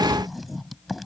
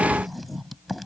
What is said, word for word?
(no speech)